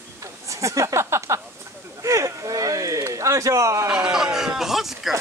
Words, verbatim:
よいしょー。マジかよ。